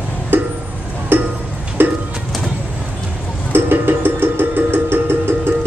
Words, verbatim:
(no speech)